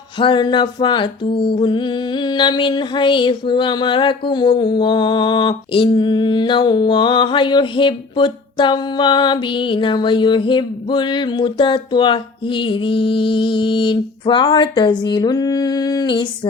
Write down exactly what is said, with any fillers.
طهرن فأتوهن من حيث أمركم الله إن الله يحب التوابين ويحب المتطهرين فاعتزلوا النساء